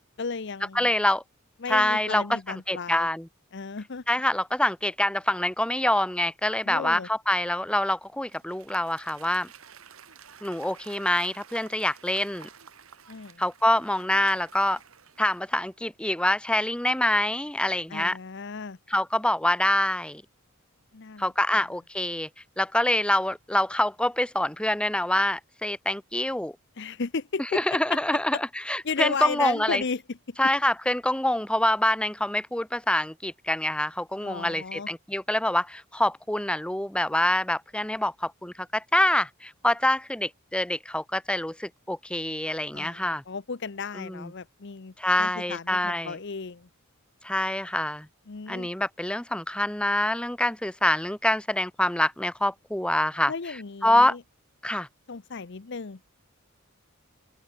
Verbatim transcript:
ก็เลยยัง เราก็เลยเรา ไม่ใช่ มีกรณเราก็ีสังเกตกบานปลาย ารณ์ เออ ใช่ค่ะ เราก็สังเกตการณ์ แต่ฝั่งนั้นก็ไม่ยอมไง ก็เลยแบบว่าเออ ข้าไป แล้วเรา เราก็คุยกับลูกเราอะค่ะว่า "หนูโอเคไหม ถ้าเพื่อนจะอยากเล่น?" อืม เขาก็มองหน้า แล้วก็ถามภาษาอังกฤษอีกว่า "Sharing ได้ไหม?" อะไรอย่างเงี้ย อา เขาก็บอกว่า "ได้" น่าเขาก็ อรักจา ัง โอเค แล้วก็เลย เรา แล้วเขาก็ไปสอนเพื่อนด้วยนะว่า "Say thank you" อยู่เในวพื่อนกั็ยงงอะไร นั้นพอดี ใช่ค่ะ เพื่อนก็งง เพราะว่าบ้านนั้นเขาไม่พูดภาษาอังกฤษกันไงคะ เขาก็งอ๋งอะไร Say อ thank you ก็เลยบอกว่า "ขอบคุณน่ะลูก" แบบว่าแบบเพื่อนให้บอกขอบคุณ เขาก็ "จ้า" พอ "จ้า" คือเด็ก เจอเด็กเขาก็จะรู้สึกโอเค อะไรอย่างเงี้ยค่ะ อ๋อ พูดกันได้อืม เนาะ แบบมีใชการสื่อสารเป็่ นของเขาเอง ๆ ใช่ค่ะ อืม อันนี้แบบเป็นเรื่องสำคัญนะ เรื่องการสื่อสาร เรื่องการแสดงความรักในครอบครัวอะค่ะ แล้วอย่างงเพราะ ี้ ค่ะ สงสัยนิดหนึ่ง